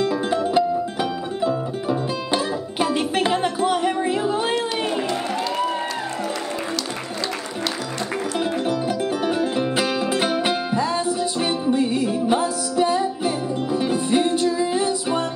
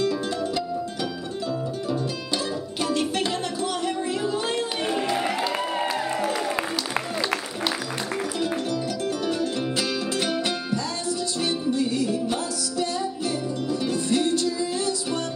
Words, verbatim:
Kathy Fink on the clawhammer ukulele. Past is hidden, we must